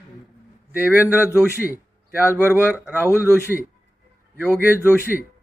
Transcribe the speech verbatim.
देवेंद्र जोशी, त्याचबरोबर राहुल जोशी, योगेश जोशी